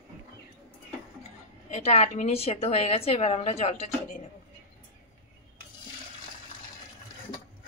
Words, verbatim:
এটা আট মিনিট সেদ্ধ হয়ে গেছে, এবার আমরা জলটা ঝরিয়ে নেব।